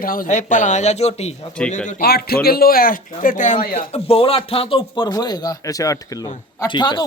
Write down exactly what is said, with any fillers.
ਇਹ ਭਲਾ ਜਾਂ ਝੋਟੀ ਅੱਠ ਕਿਲੋ ਇਸ ਟਾਈਮ ਬੋਲ ਅੱਠਾਂ ਤੋਂ ਉੱਪਰ ਹੋਏਗਾ। ਅੱਛਾ ਅੱਠ ਕਿਲੋ ਅੱਠਾਂ ਤੋਂ